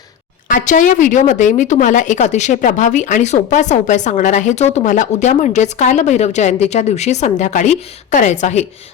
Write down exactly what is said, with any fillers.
आजच्या या व्हिडिओमध्ये मी तुम्हाला एक अतिशय प्रभावी आणि सोपा असा उपाय सांगणार आहे जो तुम्हाला उद्या म्हणजेच कालभैरव जयंतीच्या दिवशी संध्याकाळी करायचा आहे।